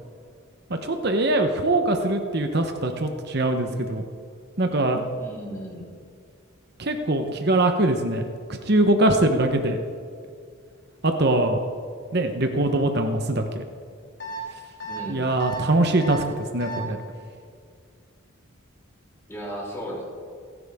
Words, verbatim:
まあ、ちょっと エーアイ を評価するっていうタスクとはちょっと違うんですけど、なんか結構気が楽ですね。口動かしてるだけで、あとはね、レコードボタンを押すだけ。いやー、楽しいタスクですね、これ。いやー、そうです。